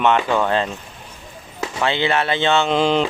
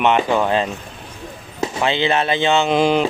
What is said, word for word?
Maso, ayan. Pakikilala nyo ang